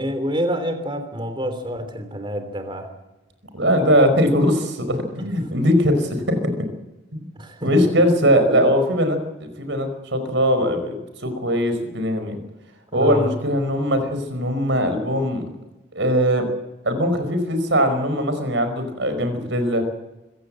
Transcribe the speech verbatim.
إيه، وإيه رأيك بقى في موضوع سواقة البنات ده بقى؟ لا ده بص، دي كارثة. مش كارثة، لا هو في بنات في بنات شاطرة بتسوق كويس والدنيا جميل. هو اه. المشكلة إن هما تحس إن هما قلبهم آه قلبهم خفيف لسه على إن هما مثلا يعدوا جنب تريلا.